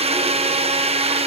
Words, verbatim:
(no speech)